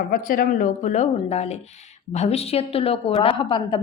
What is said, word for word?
సంవత్సరం లోపులో ఉండాలి. భవిష్యత్తులో కూడా బంధం